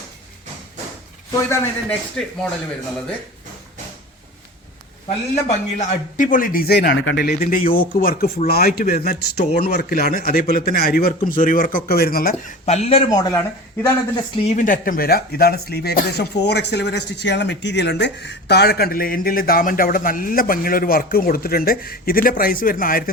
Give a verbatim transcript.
So ഇതാണ് ഇതിൻ്റെ next model വരുന്നുള്ളത്. നല്ല ഭംഗിയുള്ള അടിപൊളി ഡിസൈനാണ്, കണ്ടില്ലേ. ഇതിൻ്റെ യോക്ക് വർക്ക് ഫുള്ളായിട്ട് വരുന്ന സ്റ്റോൺ വർക്കിലാണ്, അതേപോലെ തന്നെ അരി വർക്കും സെറി വർക്കൊക്കെ വരുന്നുള്ള നല്ലൊരു മോഡലാണ്. ഇതാണ് ഇതിൻ്റെ സ്ലീവിൻ്റെ അറ്റം വരിക. ഇതാണ് സ്ലീവ്. ഏകദേശം ഫോർ എക്സൽ വരെ സ്റ്റിച്ച് ചെയ്യാനുള്ള മെറ്റീരിയൽ ഉണ്ട്. താഴെ കണ്ടില്ലേ എൻ്റെ ദാമൻ്റെ അവിടെ നല്ല ഭംഗിയുള്ള ഒരു വർക്കും കൊടുത്തിട്ടുണ്ട്. ഇതിൻ്റെ പ്രൈസ് വരുന്ന ആയിരത്തി